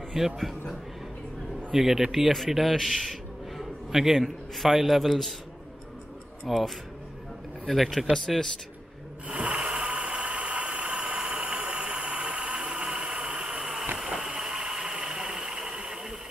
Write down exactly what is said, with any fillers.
Yep. You get a T F T dash. Again, five levels of electric assist.